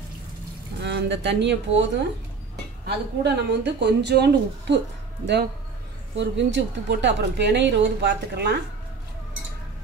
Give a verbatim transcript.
அந்த தண்ணியை போதும். அது கூட நம்ம வந்து கொஞ்சோண்டு உப்பு, இந்த ஒரு பிஞ்சு உப்பு போட்டு அப்புறம் பிணையிற போது பார்த்துக்கலாம்.